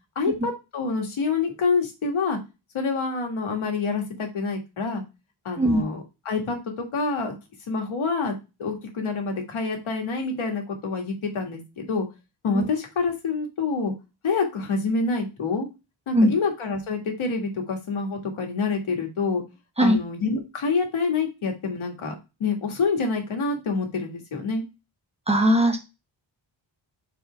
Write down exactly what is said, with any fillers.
iPad の使用に関しては、それはあの、あまりやらせたくないから、あうん。の、iPad とかスマホは大きくなるまで買い与えないみたいなことは言ってたんですけど、ま、うん。私からすると、早く始めないと、なんかうん。今からそうやってテレビとかスマホとかに慣れてると、はい。あの、ゆ買い与えないってやってもなんか、ね、遅いんじゃないかなって思ってるんですよね。ああ。